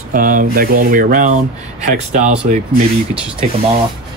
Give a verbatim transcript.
uh, that go all the way around, hex style, so they, maybe you could just take them off.